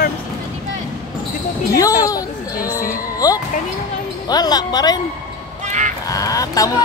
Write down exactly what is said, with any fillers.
Di ba pinata pa to si J C? Oh! Kanino nga yun? Wala pa rin. Ah, tamo